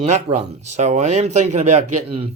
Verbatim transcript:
that run. So I am thinking about getting